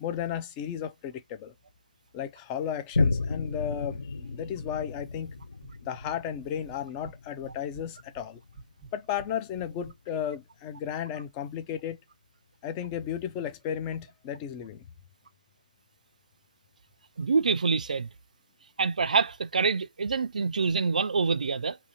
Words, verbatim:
more than a series of predictable, like hollow actions. And uh, that is why I think the heart and brain are not advertisers at all, but partners in a good, uh, a grand and complicated, I think, a beautiful experiment that is living. Beautifully said. And perhaps the courage isn't in choosing one over the other,